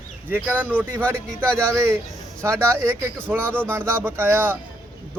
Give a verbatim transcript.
ਜੇਕਰ ਨੋਟੀਫਾਈਡ ਕੀਤਾ ਜਾਵੇ ਸਾਡਾ ਇੱਕ ਇੱਕ सोलह ਤੋਂ ਬਣਦਾ ਬਕਾਇਆ